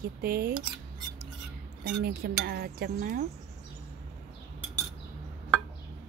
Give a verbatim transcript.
chia tế đang miếng chấm đã trắng máu